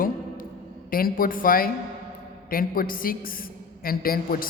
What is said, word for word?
ten point five, ten point six and ten point